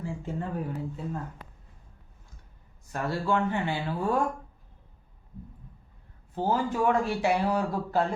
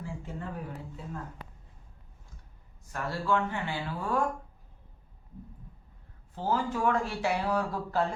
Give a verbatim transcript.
నేను తిన్నా బేబీ, నేను తిన్నా. చదువుకుంటున్నాను నువ్వు. ఫోన్ చూడక ఈ టైం వరకు కళ్ళు